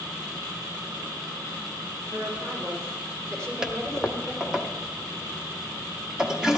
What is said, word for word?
Menurut kamu, bersihkannya itu seperti apa?